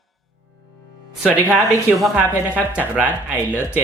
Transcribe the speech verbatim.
สวัสดีครับ บิ๊กคิวพ่อค้าเพชรนะครับจากร้าน I Love J